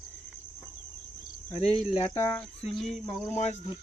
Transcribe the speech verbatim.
আর এই ল্যাটা শিঙি মাগুর মাছ ধরতে